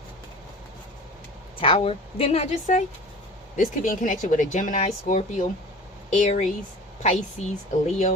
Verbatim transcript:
Tower. Didn't I just say? This could be in connection with a Gemini, Scorpio, Aries, Pisces, Leo.